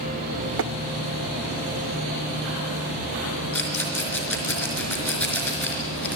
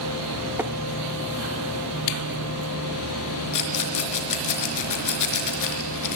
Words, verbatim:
(no speech)